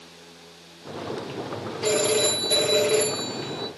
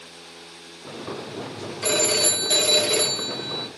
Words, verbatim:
(no speech)